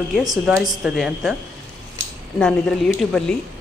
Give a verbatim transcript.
ಆರೋಗ್ಯ ಸುಧಾರಿಸುತ್ತದೆ ಅಂತ ನಾನು ಇದರಲ್ಲಿ ಯೂಟ್ಯೂಬಲ್ಲಿ